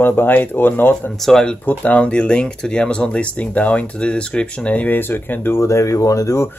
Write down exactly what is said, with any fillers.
want to buy it or not, and so I will put down the link to the Amazon listing down into the description anyway, so you can do whatever you want to do.